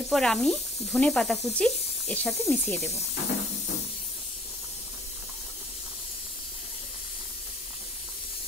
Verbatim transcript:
এরপর আমি ধনে পাতা কুচি এর সাথে মিশিয়ে দেব।